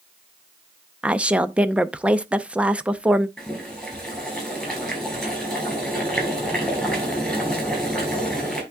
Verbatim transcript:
I shall then replace the flask before...